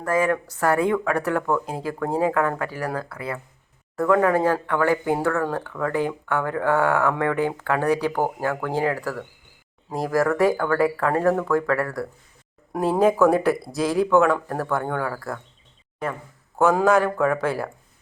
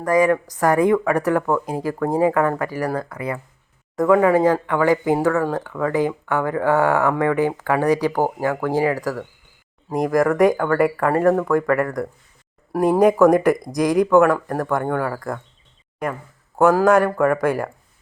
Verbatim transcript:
എന്തായാലും സരയു അടുത്തുള്ളപ്പോൾ എനിക്ക് കുഞ്ഞിനെ കാണാൻ പറ്റില്ലെന്ന് അറിയാം. അതുകൊണ്ടാണ് ഞാൻ അവളെ പിന്തുടർന്ന് അവളുടെയും അവർ അമ്മയുടെയും കണ്ണു തെറ്റിയപ്പോൾ ഞാൻ കുഞ്ഞിനെ എടുത്തത്. നീ വെറുതെ അവളുടെ കണ്ണിലൊന്നും പോയി പെടരുത്. നിന്നെ കൊന്നിട്ട് ജയിലിൽ പോകണം എന്ന് പറഞ്ഞുകൊണ്ട് നടക്കുക. അറിയാം, കൊന്നാലും കുഴപ്പമില്ല.